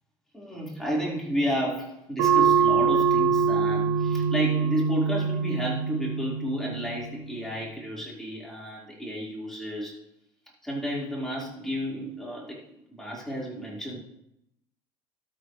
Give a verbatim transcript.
Hmm, I think we have discussed a lot of things, and like this podcast will be help to people to analyze the A I curiosity and the A I uses. Sometimes the mask give uh, the mask has mentioned